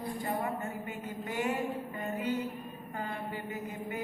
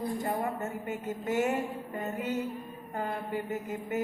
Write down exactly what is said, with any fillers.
Tanggung jawab dari P G P, dari uh, B B G P